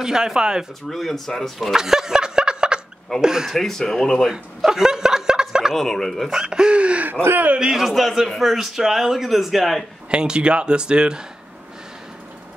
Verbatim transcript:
High five. That's really unsatisfying. Like, I want to taste it. I want to like chew it. It's gone already. That's, dude, like, he just does like it that. first try. Look at this guy. Hank, you got this, dude.